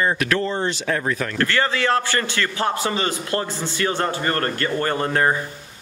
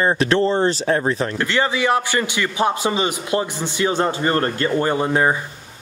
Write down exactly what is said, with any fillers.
the doors, everything. If you have the option to pop some of those plugs and seals out to be able to get oil in there,